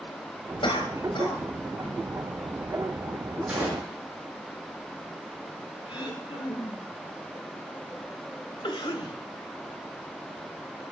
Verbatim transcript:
(no speech)